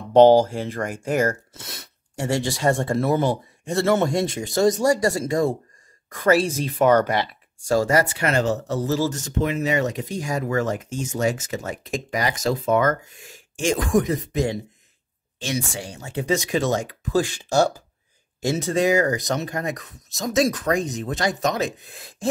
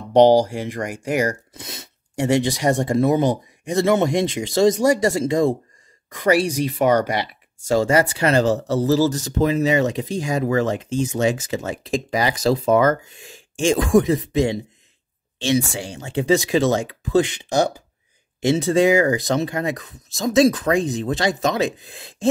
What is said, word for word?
ball hinge right there. And then it just has like a normal, it has a normal hinge here. So his leg doesn't go crazy far back. So that's kind of a, a little disappointing there. Like if he had where like these legs could like kick back so far, it would have been insane. Like if this could have like pushed up into there or some kind of something crazy, which I thought it, it